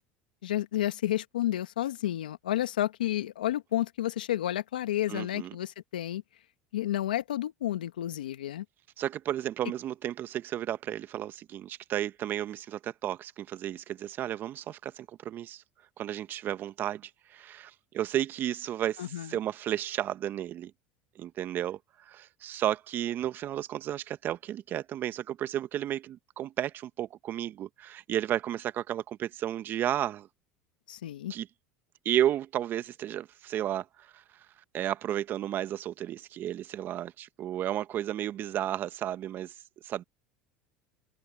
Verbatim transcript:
Já já se respondeu sozinho. Olha só que olha o ponto que você chegou, olha a clareza, né, que Uhum. você tem, e não é todo mundo inclusive, né. Só que, por exemplo, ao E mesmo tempo eu sei que se eu virar pra ele e falar o seguinte, que daí também eu me sinto até tóxico em fazer isso, quer dizer assim: "Olha, vamos só ficar sem compromisso, quando a gente tiver vontade". Eu sei que isso vai ser Aham. uma flechada nele, entendeu. Só que no final das contas eu acho que é até o que ele quer também, só que eu percebo que ele meio que compete um pouco comigo, e ele vai começar com aquela competição de, ah, Sim. que eu talvez esteja, sei lá, eh, aproveitando mais a solteirice que ele, sei lá, tipo, é uma coisa meio bizarra, sabe, mas sabe